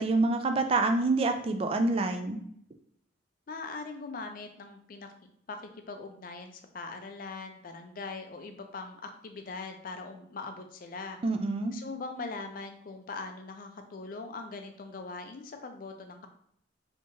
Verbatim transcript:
yung mga kabataang hindi aktibo online. Maaaring gumamit ng pinaki- pakikipag-ugnayan sa paaralan, barangay o iba pang aktibidad para um- maabot sila. Gusto Mm. mo bang malaman kung paano nakakatulong ang ganitong gawain sa pagboto ng